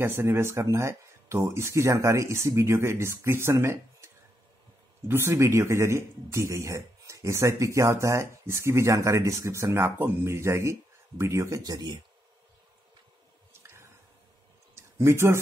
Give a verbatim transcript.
कैसे निवेश करना है, तो इसकी जानकारी इसी वीडियो के डिस्क्रिप्शन में दूसरी वीडियो के जरिए दी गई है। एस आई पी क्या होता है इसकी भी जानकारी डिस्क्रिप्शन में आपको मिल जाएगी वीडियो के जरिए। म्यूचुअल